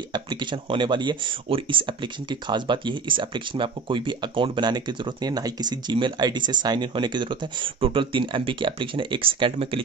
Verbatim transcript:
Application होने वाली है। और इस एप्लीकेशन की खास बात यह है, इस एप्लीकेशन में आपको कोई भी अकाउंट बनाने की जरूरत नहीं है, ना ही किसी जीमेल आईडी से साइन इन होने की जरूरत है। टोटल तीन एमबी की एप्लीकेशन है, एक सेकंड में क्लिक